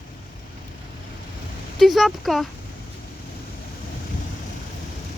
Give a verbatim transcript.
Ty żabka.